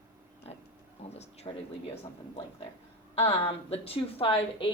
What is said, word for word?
I, I'll just try to leave you something blank there. Um, the two five eight